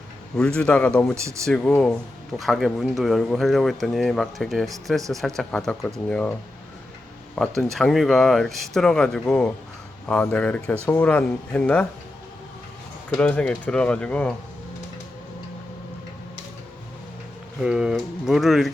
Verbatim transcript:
물 주다가 너무 지치고 또 가게 문도 열고 하려고 했더니 막 되게 스트레스 살짝 받았거든요. 왔더니 장류가 이렇게 시들어가지고 아 내가 이렇게 소홀한 했나? 그런 생각이 들어가지고 그 물을